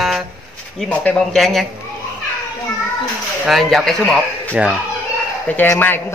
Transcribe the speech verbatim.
với một cây bông cho ăn nha. Rồi vào cây số một. Dạ. Cho cho mai cũng